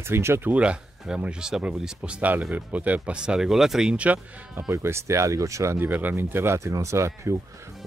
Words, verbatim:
Trinciatura, avevamo necessità proprio di spostarle per poter passare con la trincia, ma poi queste ali gocciolandi verranno interrate, non sarà più